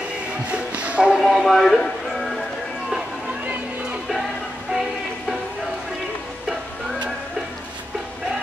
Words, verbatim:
Allemaal meiden.